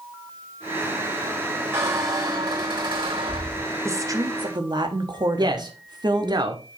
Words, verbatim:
The streets of the Latin Quarter yes. filled... No.